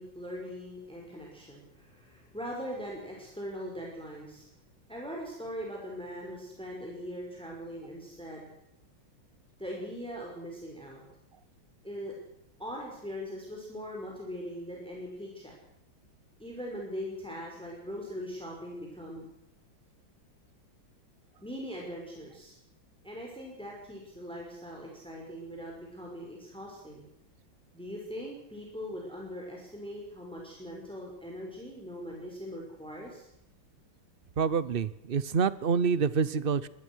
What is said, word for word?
learning, and connection, rather than external deadlines. I read a story about a man who spent a year traveling and said the idea of missing out it, on experiences was more motivating than any paycheck. Even mundane tasks like grocery shopping become mini adventures. And I think that keeps the lifestyle exciting without becoming exhausting. Do you think people would underestimate how much mental energy nomadism requires? Probably. It's not only the physical